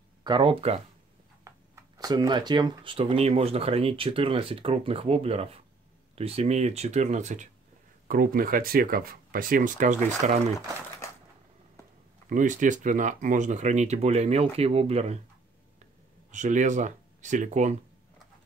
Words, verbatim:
Коробка ценна тем, что в ней можно хранить четырнадцать крупных воблеров. То есть имеет четырнадцать крупных отсеков, по семь с каждой стороны. Ну, естественно, можно хранить и более мелкие воблеры. Железо, силикон.